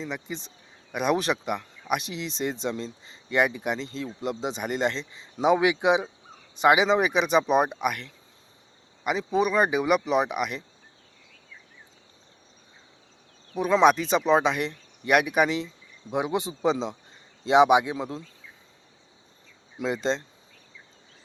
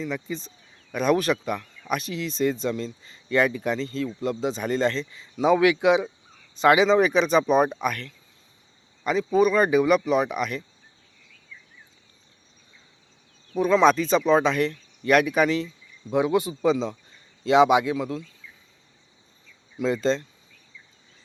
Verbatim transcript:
नक्कीच राहू शकता अशी ही शेत जमीन या ठिकाणी ही उपलब्ध झालेली आहे। नऊ एकर साडेनऊ एकरचा प्लॉट आहे आणि पूर्ण डेव्हलप प्लॉट आहे, पूर्ण मातीचा प्लॉट आहे। या ठिकाणी भरघोस उत्पन्न या बागेमधून मिळतंय।